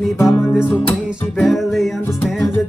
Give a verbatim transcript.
Vibe on this so clean, she barely understands it.